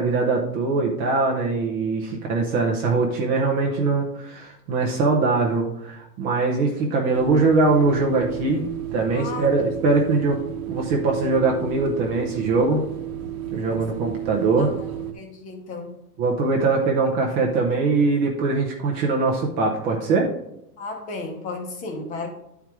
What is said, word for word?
virada à toa e tal, né? E ficar nessa, nessa rotina realmente não, não é saudável. Mas enfim, Camila, eu vou jogar o meu jogo aqui também. Espero, espero que um dia você possa jogar comigo também esse jogo. Eu jogo no computador. Vamos qualquer dia, então. Vou aproveitar para pegar um café também e depois a gente continua o nosso papo, pode ser? Tá bem, pode sim. Vai